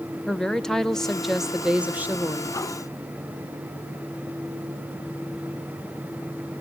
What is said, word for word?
Her very title suggests the days of chivalry.